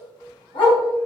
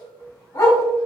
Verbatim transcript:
(no speech)